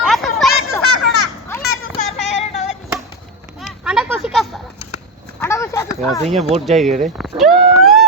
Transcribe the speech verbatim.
সিংহে vote যাই রে